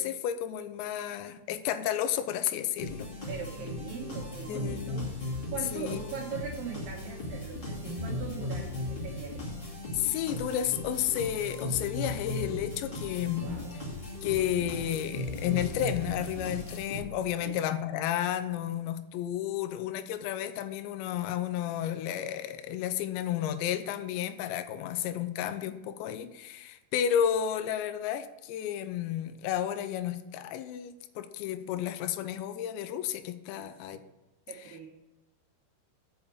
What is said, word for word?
Ese fue como el más escandaloso, por así decirlo. Pero qué lindo, qué bonito. ¿Cuánto, sí. ¿Cuánto recomendarías hacerlo? ¿Cuánto dura el periodo? Sí, duras once días. Es el hecho que, que en el tren, arriba del tren, obviamente van parando, unos tours, una que otra vez también uno, a uno le, le asignan un hotel también para como hacer un cambio un poco ahí. Pero la verdad es que mm, ahora ya no está, el- porque por las razones obvias de Rusia, que está, ay,